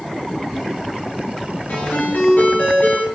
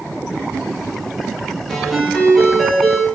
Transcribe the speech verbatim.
(no speech)